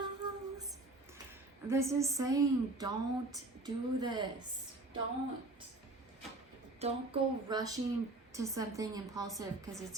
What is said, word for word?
This is saying, don't do this. Don't. Don't go rushing to something impulsive, because it's